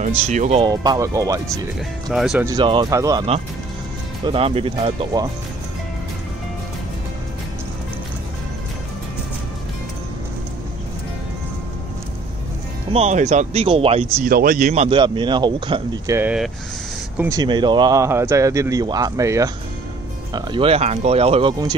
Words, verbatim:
上次嗰個巴域嗰個位置嚟嘅，但係上次就太多人啦，所以大家未必睇得到啊。咁啊，其實呢個位置度咧已經聞到入面咧好強烈嘅公廁味道啦，係啦，即係一啲尿鴨味啊。係啦，如果你行過有去過公廁